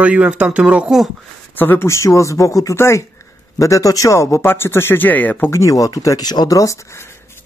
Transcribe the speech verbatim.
Roiłem w tamtym roku, co wypuściło z boku tutaj. Będę to ciął, bo patrzcie co się dzieje. Pogniło, tutaj jakiś odrost.